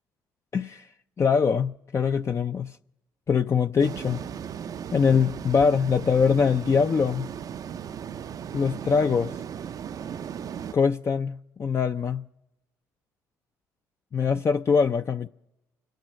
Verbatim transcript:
Trago, claro que tenemos. Pero como te he dicho, en el bar, la taberna del diablo, los tragos cuestan un alma. Me vas a dar tu alma, Cami.